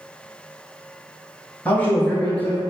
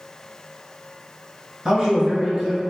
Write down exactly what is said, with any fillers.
How's your very clever